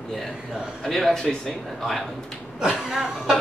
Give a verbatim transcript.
Yeah, no. Have you ever actually seen that? I haven't. No.